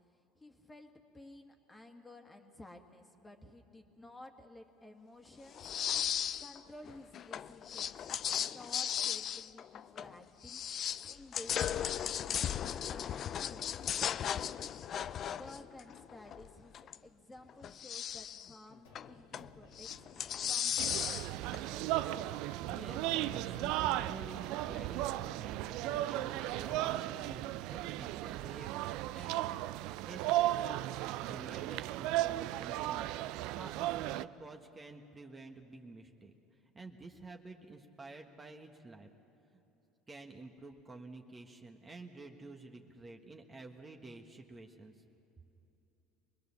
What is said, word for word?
He felt pain, anger, and sadness, but he did not let emotions control his decisions. He thought carefully before acting in daily work and studies. His example shows that calm thinking protects from and suffer and bleed and die from the cross, so that his work all that time. Pause can prevent big mistake, and this habit, inspired by his life, can improve communication and reduce regret in everyday situations.